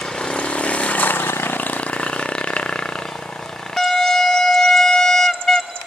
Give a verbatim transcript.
(no speech)